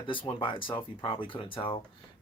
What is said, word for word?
This one by itself, you probably couldn't tell.